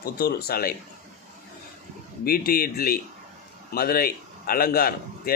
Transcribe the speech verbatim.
புத்தூர் சாலை. பிடி இட்லி மதுரை அலங்கார்